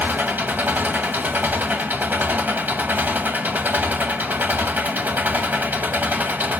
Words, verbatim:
(no speech)